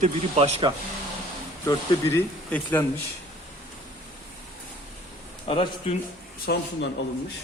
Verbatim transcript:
Dörtte biri başka. Dörtte biri eklenmiş. Araç dün Samsun'dan alınmış.